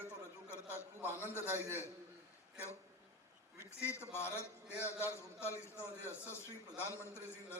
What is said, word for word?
રજૂ કરતા ખૂબ આનંદ થાય છે કે વિકસિત ભારત બે હજાર સુડતાલીસનો જે યશસ્વી પ્રધાનમંત્રી શ્રી